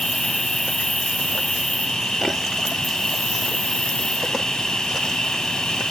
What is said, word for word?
(no speech)